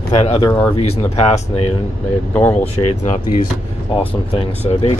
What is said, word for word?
I've had other R Vs in the past and they, they had normal shades, not these awesome things. So they